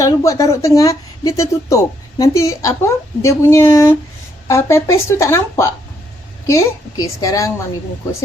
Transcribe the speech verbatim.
kalau buat taruh tengah, dia tertutup. Nanti apa, dia punya uh, pepes tu tak nampak. Okey, okey, sekarang Mami bungkus.